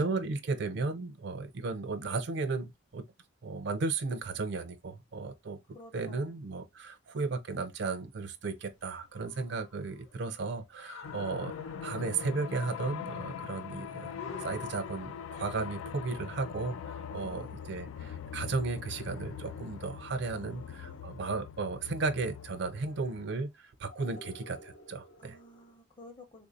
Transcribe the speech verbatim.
을 잃게 되면 어 이건 어 나중에는 어 어 만들 수 있는 가정이 아니고 어 또 그렇죠. 그때는 뭐 '후회밖에 남지 않을 수도 있겠다.' 그런 생각이 들어서 어 밤에 새벽에 하던 어 그런 이 어 사이드 잡은 과감히 포기를 하고 어 이제 가정의 그 시간을 쪼끔 더 할애하는 어 마음 어 생각의 전환 행동을 바꾸는 계기가 되었죠. 네. 아 그러셨군요.